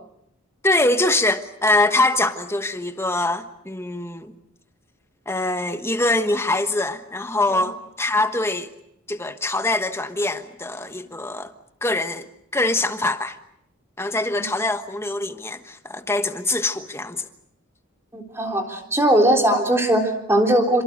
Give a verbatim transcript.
对，就是呃，他讲的就是一个嗯呃一个女孩子，然后她对这个朝代的转变的一个个人个人想法吧，然后在这个朝代的洪流里面，呃，该怎么自处这样子。嗯，很好。其实我在想，就是咱们这个故事。